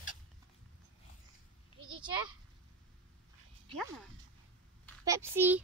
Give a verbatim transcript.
Widzicie? Ja. Pepsi.